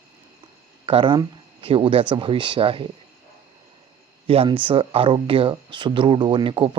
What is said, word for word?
कारण हे उद्याचं भविष्य आहे. यांचं आरोग्य सुदृढ व निकोप